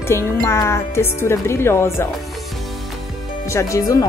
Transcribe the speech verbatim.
tem uma textura brilhosa, ó. Já diz o nome.